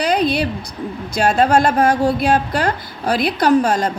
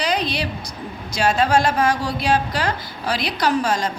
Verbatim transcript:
है, ये ज़्यादा वाला भाग हो गया आपका और ये कम वाला भाग।